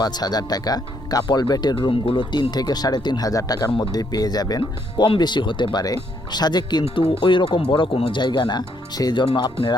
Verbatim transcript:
পাঁচ হাজার টাকা। কাপল বেডের রুমগুলো তিন থেকে সাড়ে তিন হাজার টাকার মধ্যে পেয়ে যাবেন, কম বেশি হতে পারে। সাজেক কিন্তু ওই রকম বড় কোনো জায়গা না, সেই জন্য আপনারা